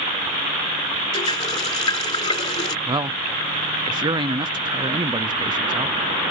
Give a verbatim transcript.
Well, if you're ain't enough to tire anybody's patience out